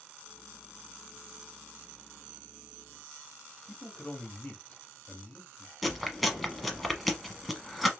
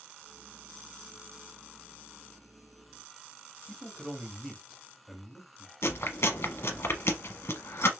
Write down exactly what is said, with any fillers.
People can only knit and not make.